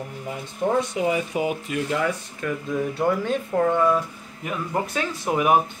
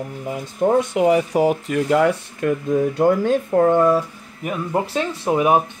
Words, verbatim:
online store, so I thought you guys could uh, join me for uh, the unboxing. So without